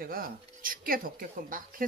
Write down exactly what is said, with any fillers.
제가 춥게 덥게끔 막 해서